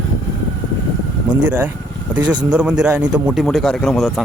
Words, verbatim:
मंदिर आहे, अतिशय सुंदर मंदिर आहे आणि इथं मोठे मोठे कार्यक्रम होतात.